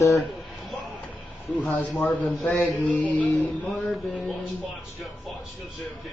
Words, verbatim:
Who has Marvin Bagley? Marvin.